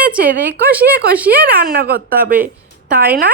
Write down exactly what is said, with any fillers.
চেড়ে কষিয়ে কষিয়ে রান্না করতে হবে, তাই না?